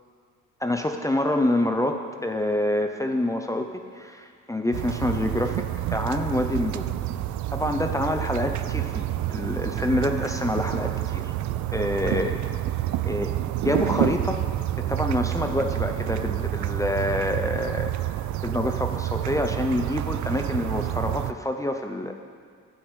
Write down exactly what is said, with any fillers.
انا شفت مره من المرات آه، فيلم وثائقي كان جه في ناشونال جيوغرافيك عن وادي النيل. طبعا ده اتعمل حلقات كتير فيه، ال- الفيلم ده اتقسم على حلقات كتير. آه، آه، جابوا خريطه طبعا مرسومه دلوقتي بقى كده بال بال آه، بالموجات الفوق الصوتيه عشان يجيبوا الاماكن اللي هو الفراغات الفاضيه في ال-